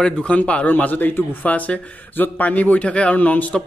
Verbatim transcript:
দুখন পাহাৰৰ মাজত এইটো গুফা আছে য'ত পানী বৈ থাকে আৰু নন ষ্টপ